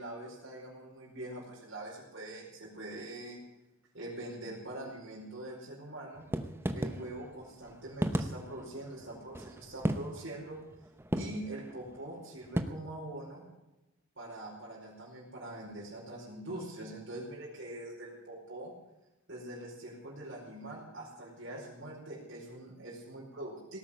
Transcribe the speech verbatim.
La ave está, digamos, muy vieja, pues el ave se puede, se puede eh, vender para alimento del ser humano. El huevo constantemente está produciendo, está produciendo, está produciendo, y el popó sirve como abono para, para ya también para venderse a otras industrias. Entonces mire que desde el popó, desde el estiércol del animal hasta el día de su muerte es, un, es muy productivo.